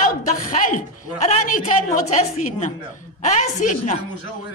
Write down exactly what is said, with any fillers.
ودخل راني كنموت سيدنا اه سيدنا